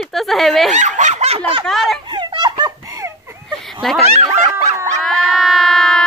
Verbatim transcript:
Entonces se ve la cara. La camisa.